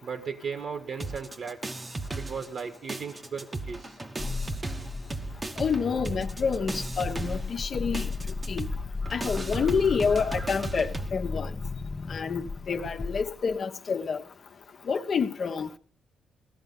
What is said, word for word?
but they came out dense and flat. It was like eating sugar cookies. Oh no, macarons are notoriously tricky. I have only ever attempted them once, and they were less than a stellar. What went wrong?